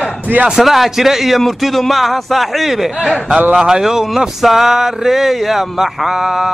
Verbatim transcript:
siyaasadaha jira iyo murtidu ma aha saaxiibe allahayow nafsaareeya maxaa